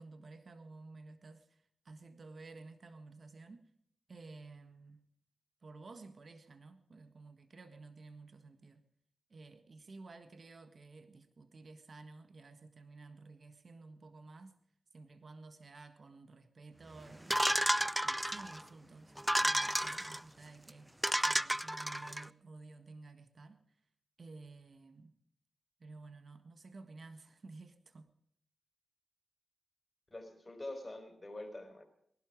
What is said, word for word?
con tu pareja, como me lo estás haciendo ver en esta conversación, eh, por vos y por ella, ¿no? Porque como que creo que no tiene mucho sentido. Eh, y sí, igual creo que discutir es sano y a veces termina enriqueciendo un poco más, siempre y cuando se haga con respeto y sin insultos, más allá de que el odio tenga que estar. Eh, pero bueno, no, no sé qué opinás de esto. Los insultos son de vuelta de mal.